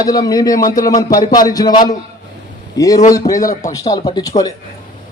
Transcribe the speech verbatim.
మేమే మంత్రులమని పరిపాలించిన వాళ్ళు ఏ రోజు ప్రజల కష్టాలు పట్టించుకోలే.